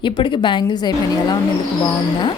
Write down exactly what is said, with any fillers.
ఇప్పటికి బ్యాంగిల్స్ అయిపోయినాయి. ఎలా ఉంది? లుక్ బాగుందా?